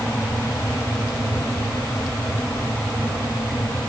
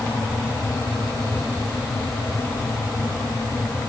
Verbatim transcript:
(no speech)